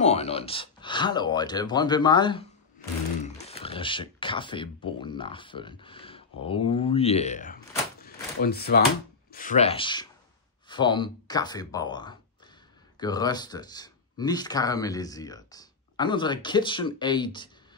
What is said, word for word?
Moin und hallo, heute wollen wir mal hm, frische Kaffeebohnen nachfüllen. Oh yeah. Und zwar fresh vom Kaffeebauer. Geröstet, nicht karamellisiert. An unserer KitchenAid